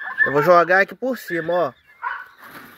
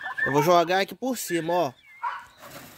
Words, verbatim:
Eu vou jogar aqui por cima, ó.